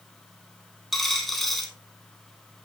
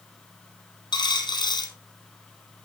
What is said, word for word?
(no speech)